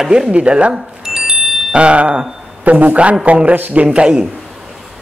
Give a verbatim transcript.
hadir di dalam uh, pembukaan Kongres G M K I.